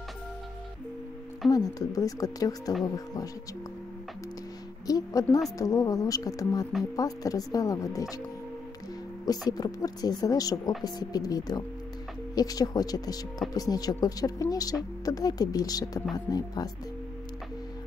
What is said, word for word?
У мене тут близько трьох столових ложечок. І одна столова ложка томатної пасти розвела водичкою. Усі пропорції залишу в описі під відео. Якщо хочете, щоб капуснячок був червоніший, додайте більше томатної пасти.